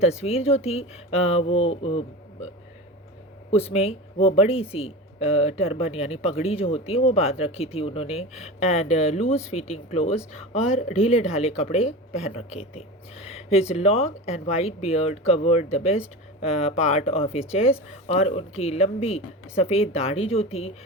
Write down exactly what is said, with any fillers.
तस्वीर जो थी वो उसमें वो बड़ी सी टर्बन यानी पगड़ी जो होती है वो बांध रखी थी उन्होंने, एंड लूज फिटिंग क्लोथ्स और ढीले ढाले कपड़े पहन रखे थे। His long and white beard covered the best part of his chest, और उनकी लंबी सफ़ेद दाढ़ी जो थी